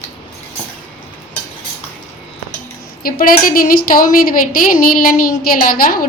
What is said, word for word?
ఇప్పుడైతే దీన్ని స్టవ్ మీద పెట్టి నీళ్ళని ఇంకేలాగా